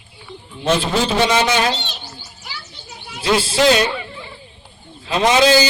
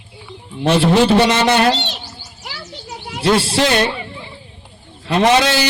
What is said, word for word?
मजबूत बनाना है, जिससे हमारे